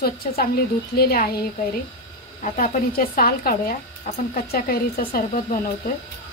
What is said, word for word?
स्वच्छ चांगली धुतलेली आहे ही कैरी। आता आपण हिचे साल काढूया। आपण कच्च्या कैरीचं सरबत बनवतोय।